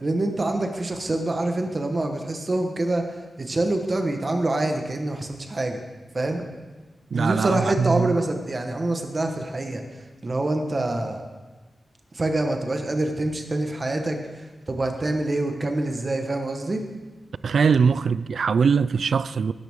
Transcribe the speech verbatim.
لان انت عندك في شخصيات بقى، عارف انت لما بتحسهم كده اتشالوا بتاع بيتعاملوا عادي كأن ما حصلش حاجه، فاهم؟ لا ودي لا بصراحه حته عمري ما صد... يعني عمري ما صدقها في الحقيقه. اللي هو انت فجاه ما تبقاش قادر تمشي تاني في حياتك، طب هتعمل ايه وتكمل ازاي؟ فاهم قصدي؟ تخيل المخرج يحول لك الشخص